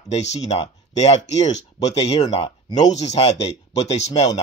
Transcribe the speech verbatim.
they see not. They have ears, but they hear not. Noses have they, but they smell not.